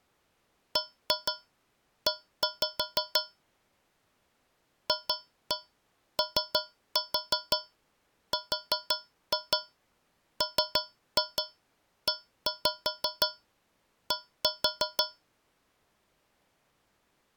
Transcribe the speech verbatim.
(no speech)